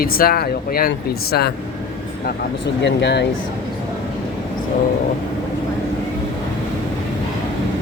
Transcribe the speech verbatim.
Pizza, ayoko yan, pizza. Kakabusog yan guys. So